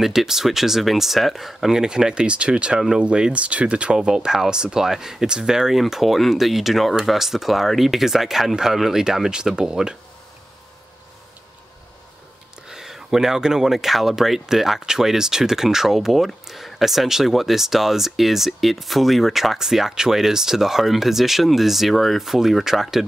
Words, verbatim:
The dip switches have been set. I'm going to connect these two terminal leads to the twelve volt power supply. It's very important that you do not reverse the polarity because that can permanently damage the board. We're now going to want to calibrate the actuators to the control board. Essentially what this does is it fully retracts the actuators to the home position, the zero fully retracted